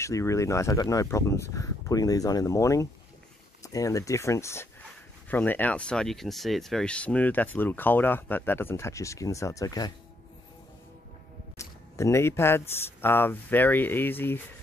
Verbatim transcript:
actually really nice. I've got no problems putting these on in the morning. And the difference from the outside, you can see it's very smooth. That's a little colder, but that doesn't touch your skin, so it's okay. The knee pads are very easy